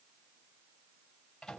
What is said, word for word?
(no speech)